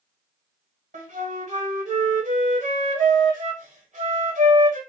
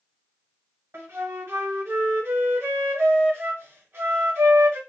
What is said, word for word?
(no speech)